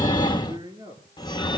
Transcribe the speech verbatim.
Clearing up.